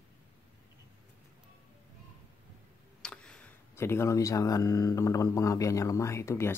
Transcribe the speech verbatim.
Jadi kalau misalkan teman-teman pengapiannya lemah itu biasa